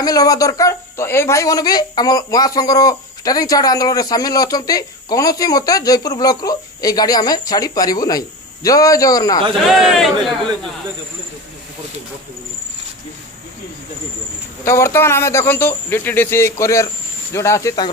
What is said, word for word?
सामिल होगा दरकार। तो ये भाई मन भी आम महासंघर स्टेरिंग छाड़ आंदोलन में सामिल अच्छा कौन मत जयपुर ब्लॉक रु ये गाड़ी आम छाड़ी पारू ना। जय जगन्नाथ। तो बर्तमान आम देखु डीटीडीसी कोरियर जोड़ा अच्छी